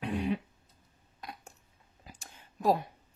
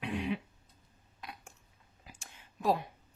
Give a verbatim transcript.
Bon,